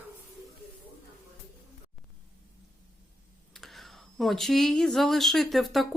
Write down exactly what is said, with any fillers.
О, чи її залишити в такому